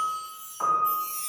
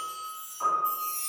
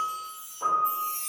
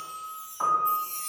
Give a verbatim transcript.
(no speech)